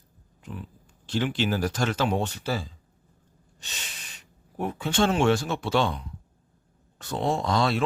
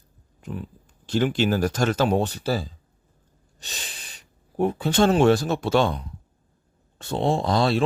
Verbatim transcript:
좀 기름기 있는 네타를 딱 먹었을 때 어, 괜찮은 거예요, 생각보다. 그래서 어, 아 이런